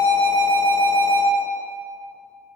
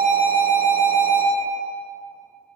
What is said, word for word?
(no speech)